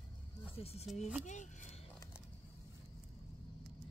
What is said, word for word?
No sé si se ve bien.